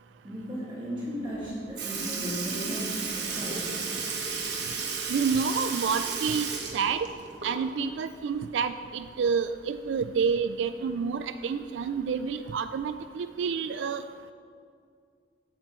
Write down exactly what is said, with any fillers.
Because the ancient touched the emotions more than science. You know what feels sad? And people think that it, uh, if uh, they get more attention, they will automatically feel uh,